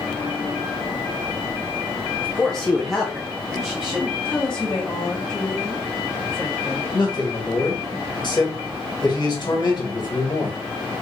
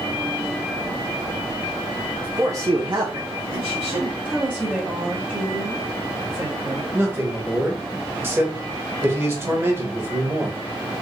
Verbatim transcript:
Of course he would have her. And she shouldn't tell us who they are, Julia, said Kurt. Nothing, my lord, except that he is tormented with remorse.